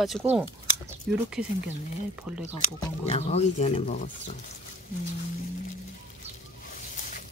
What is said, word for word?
가지고 이렇게 생겼네. 벌레가 먹은 거. 약 하기 전에 먹었어. 음.